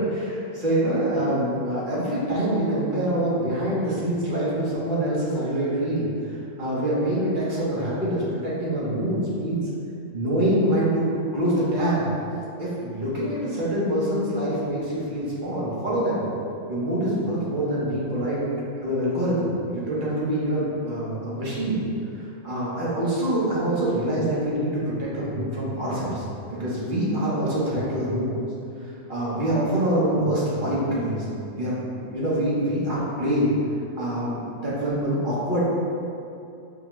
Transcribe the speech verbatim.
So, you know, um, uh, every time we compare our behind the scenes life to someone else's highlight reel, uh, we are paying a tax on our happiness. Protecting our moods means knowing when to close the tab. If looking at a certain person's life makes you feel small, follow them. Your mood is worth more than being polite to an algorithm. You don't have to be, you know, uh, a machine. uh, I also I've also realized that we need to protect our mood from ourselves, because we are also a threat to our moods. Uh, we are often our own worst vibe killers. We are, you know, we we are plain. Um, that when one awkward